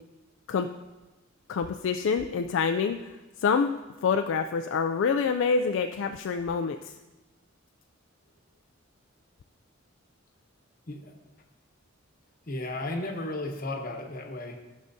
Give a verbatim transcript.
com composition and timing. Some photographers are really amazing at capturing moments. Yeah, yeah, I never really thought about it that way.